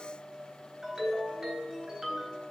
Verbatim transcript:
(no speech)